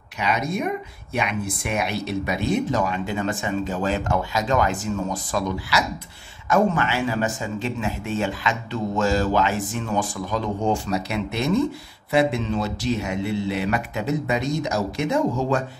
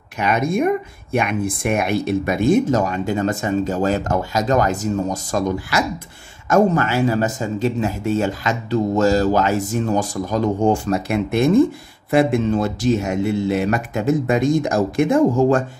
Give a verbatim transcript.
carrier يعني ساعي البريد، لو عندنا مثلا جواب او حاجة وعايزين نوصله لحد، او معانا مثلا جبنا هدية لحد وعايزين نوصلها له وهو في مكان تاني، فبنوديها للمكتب البريد او كده وهو